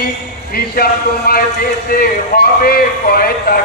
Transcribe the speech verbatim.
হিসাব তোমার দিতে হবে কয়টা